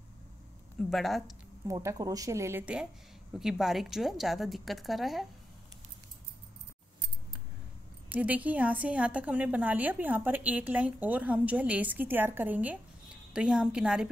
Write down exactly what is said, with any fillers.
बड़ा मोटा क्रोशिया ले लेते हैं क्योंकि बारीक जो है ज़्यादा दिक्कत कर रहा है। ये देखिए यहाँ से यहाँ तक हमने बना लिया। अब यहाँ पर एक लाइन और हम जो है लेस की तैयार करेंगे। तो यहाँ हम किनारे पे